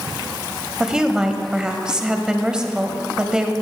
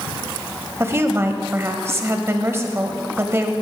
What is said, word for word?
A few might, perhaps, have been merciful, but they